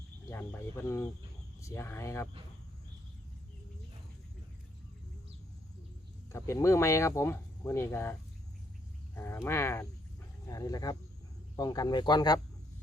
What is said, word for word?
ยานใบเพิ่นเสียหายครับก็เป็นมือใหม่ครับผมมื้อนี้ก็มาอันนี้แหละครับป้องกันไว้ก่อนครับ